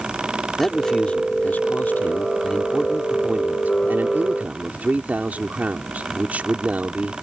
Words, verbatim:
That refusal has cost him an important appointment and an income of three thousand crowns, which would now be